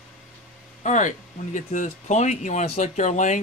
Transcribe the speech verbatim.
Alright, when you get to this point, you want to select your language.